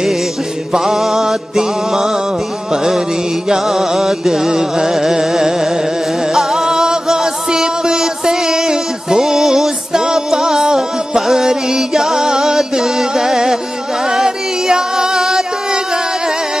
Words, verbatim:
फातिमा पर याद है। आगा सिबते मुस्तफा पर याद है।